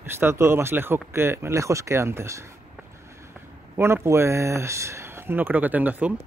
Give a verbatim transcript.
Está todo más lejos que, lejos que antes. Bueno, pues no creo que tenga zoom.